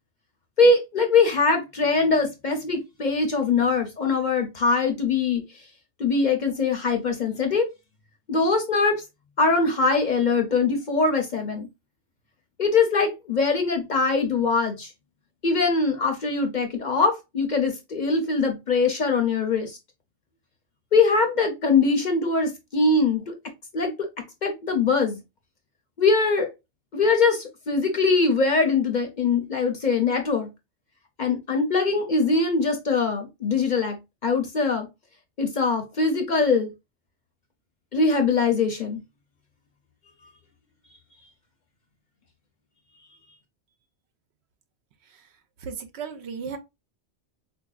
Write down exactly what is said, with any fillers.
We like we have trained a specific page of nerves on our thigh to be to be I can say hypersensitive. Those nerves are on high alert twenty-four by seven. It is like wearing a tight watch. Even after you take it off, you can still feel the pressure on your wrist. We have the condition to our skin to ex- like to expect the buzz. We are we are just physically wired into the in I would say network. And unplugging isn't just a digital act. I would say it's a physical rehabilitation. Physical rehab